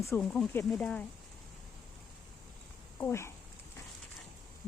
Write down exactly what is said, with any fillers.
สูงคงเก็บไม่ได้โอ้ย